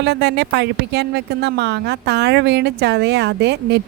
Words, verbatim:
അതുപോലെ തന്നെ പഴുപ്പിക്കാൻ വെക്കുന്ന മാങ്ങ താഴെ വീണ് ചതയാതെ നെറ്റ്